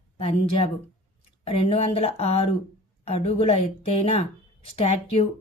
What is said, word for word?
పంజాబ్ రెండు వందల ఆరు అడుగుల ఎత్తైన స్టాట్యూ